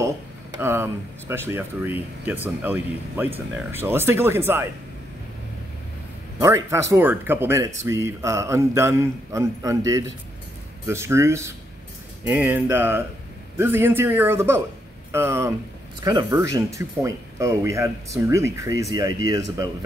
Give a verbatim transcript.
um, especially after we get some L E D lights in there. So let's take a look inside. All right, fast forward a couple minutes. We uh, undone, un undid the screws, and uh, this is the interior of the boat. Um, it's kind of version two point oh. We had some really crazy ideas about